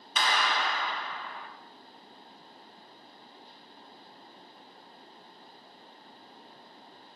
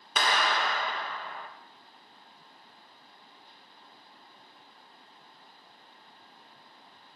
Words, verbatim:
(no speech)